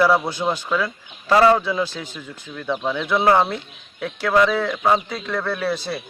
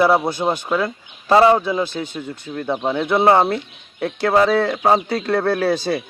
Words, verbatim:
যারা বসবাস করেন তারাও যেন সেই সুযোগ সুবিধা পান। এজন্য আমি একেবারে প্রান্তিক লেভেলে এসে